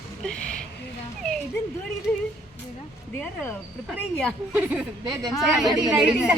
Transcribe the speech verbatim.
ഇതെന്തോടി ഇത്? They are preparing, yeah. They themselves are